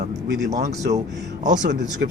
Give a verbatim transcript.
um, really long. So also in the description